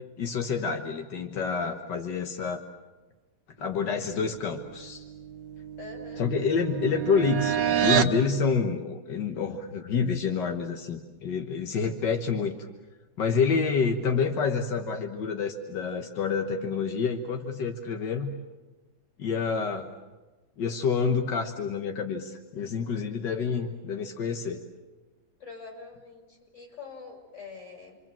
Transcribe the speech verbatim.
e sociedade. Ele tenta fazer essa, abordar esses dois campos. Só que ele é, ele é prolixo. Os livros dele são horríveis de enormes, assim. Ele, ele se repete muito. Mas ele também faz essa varredura da, da história da tecnologia. Enquanto você ia descrevendo, ia, ia soando Castells na minha cabeça. Eles, inclusive, devem, devem se conhecer. Provavelmente. E com, é,